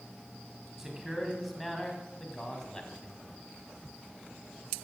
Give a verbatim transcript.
Secure in this manner the God's elect.